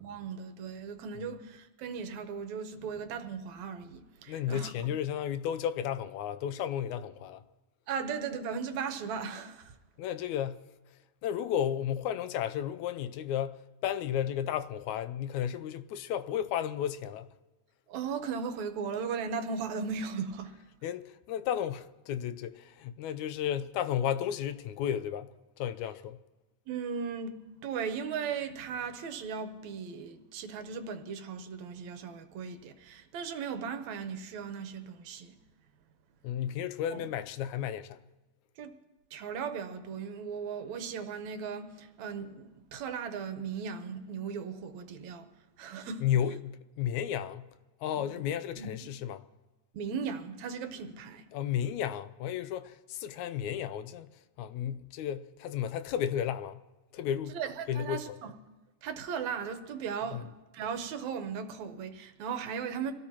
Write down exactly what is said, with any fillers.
忘的，对，可能就跟你差不多，就是多一个大统华而已。那你的钱就是相当于都交给大统华了，都上供给大统华了。啊，对对对，百分之八十吧。那这个，那如果我们换种假设，如果你这个搬离了这个大统华，你可能是不是就不需要不会花那么多钱了？哦，可能会回国了，如果连大统华都没有的话。连那大统华，对对对，那就是大统华东西是挺贵的，对吧？照你这样说。嗯，对，因为它确实要比其他就是本地超市的东西要稍微贵一点，但是没有办法呀，你需要那些东西。嗯，你平时除了那边买吃的，还买点啥？就调料比较多，因为我我我喜欢那个嗯、呃、特辣的绵阳牛油火锅底料。牛绵阳哦，就是绵阳是个城市是吗？绵阳，它是一个品牌。哦，绵阳，我还以为说四川绵阳，我这啊，嗯，这个它怎么它特别特别辣吗？特别入对，它它它是它特辣，就就比较、嗯、比较适合我们的口味。然后还有他们